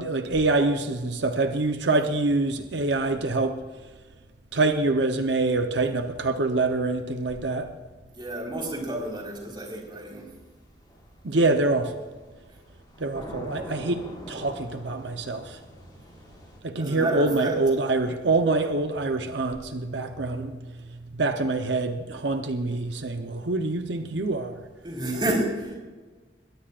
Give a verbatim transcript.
like A I uses and stuff. Have you tried to use A I to help tighten your resume or tighten up a cover letter or anything like that? Yeah, mostly cover letters because I hate writing them. Yeah, they're awful. They're awful. I, I hate talking about myself. I can hear all my old Irish, all my old Irish aunts in the background, back of my head, haunting me, saying, "Well, who do you think you are?"